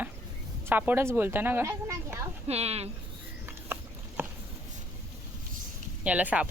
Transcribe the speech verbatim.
सापोडच बोलता ना ग. याला साप